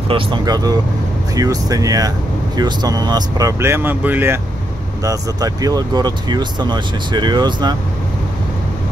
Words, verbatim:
В прошлом году в Хьюстоне, Хьюстон у нас проблемы были, да, затопило город Хьюстон очень серьезно.